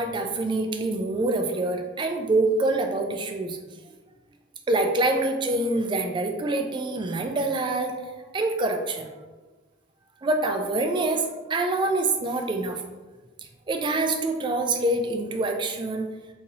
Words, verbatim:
are definitely more aware and vocal about issues like climate change, gender equality, mental health, and corruption. But awareness alone is not enough. It has to translate into action